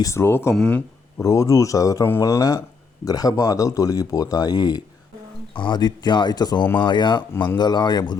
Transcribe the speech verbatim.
ఈ శ్లోకం రోజు చదవటం వలన గ్రహ బాధలు తొలగిపోతాయి. ఆదిత్యాయ చ సోమాయ మంగళాయ బుధ